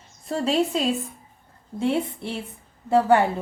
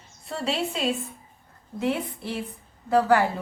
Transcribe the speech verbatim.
So this is this is the value.